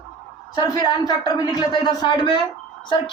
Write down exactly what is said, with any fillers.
Sir फिर N factor भी लिख लेते हैं इधर साइड में। सर